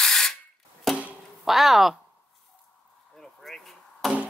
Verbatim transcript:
Wow. It'll break.